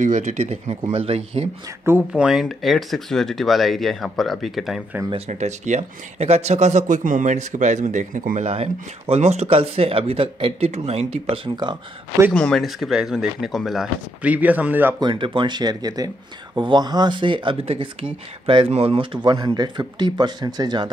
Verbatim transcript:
USDT देखने को मिल रही है। Two point eight six USDT वाला एरिया यहाँ पर अभी के टाइम फ्रेम में इसने टच किया। एक अच्छा खासा क्विक मूवमेंट इसके प्राइस में देखने को मिला है। ऑलमोस्ट कल से अभी तक एट्टी टू नाइन्टी परसेंट का क्विक मूवमेंट इसके प्राइस में देखने को मिला है। प्रीवियस हमने जो आपको एंट्री पॉइंट शेयर किए थे वहाँ से अभी तक इसकी प्राइस में almost one hundred fifty percent से ज़्यादा